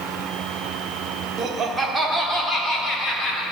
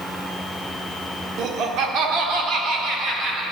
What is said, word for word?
(no speech)